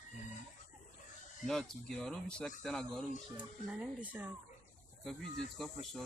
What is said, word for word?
No, tubwira wari ubishaka cyangwa wari ubishaka? Nari mbishaka. Akavideo twafashe